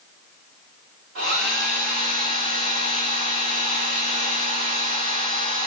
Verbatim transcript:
(no speech)